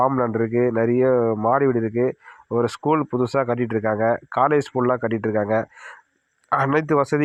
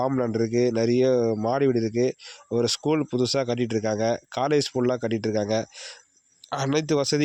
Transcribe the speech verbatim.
காம்ப்ளண்ட் இருக்குது, நிறைய மாடி வீடு இருக்குது. ஒரு ஸ்கூல் புதுசாக கட்டிகிட்ருக்காங்க, காலேஜ் ஸ்கூல்லாம் கட்டிகிட்ருக்காங்க. அனைத்து வசதி